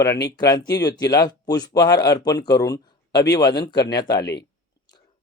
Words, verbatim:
क्रांतिज्योतीला पुष्पहार अर्पण करून अभिवादन करण्यात आले.